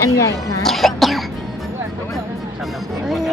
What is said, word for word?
อันใหญ่นะ